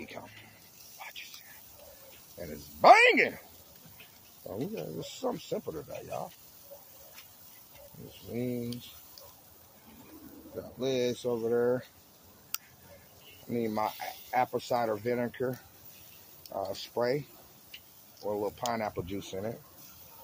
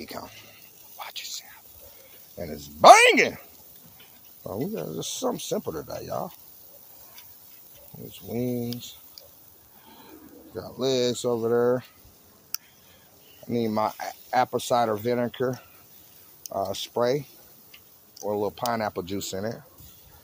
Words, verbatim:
He come. Watch yourself. And it's banging. Oh, we got just something simple today, y'all. There's wings. Got legs over there. I need my apple cider vinegar uh, spray or a little pineapple juice in it.